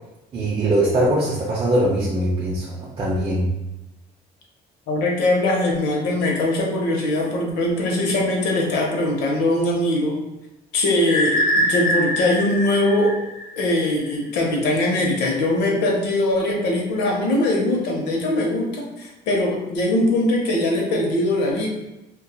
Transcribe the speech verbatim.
Y, y lo de Star Wars está pasando lo mismo, yo pienso, ¿no? También. Ahora que hablas de Marvel, me causa curiosidad porque hoy precisamente le estaba preguntando a un amigo que, que por qué hay un nuevo eh, Capitán América. Yo me he perdido varias películas, a mí no me disgustan, de hecho me gustan, pero llega un punto en que ya le he perdido la línea.